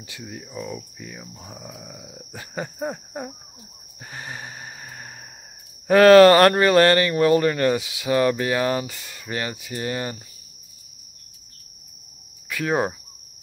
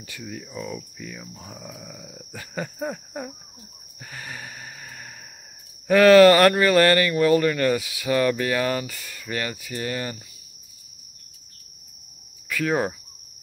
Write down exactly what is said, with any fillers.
To the opium hut. uh, unrelenting wilderness uh, beyond Vientiane. Pure.